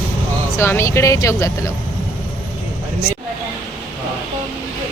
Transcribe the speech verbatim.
So आम्ही इकडे जेवूक जातलो.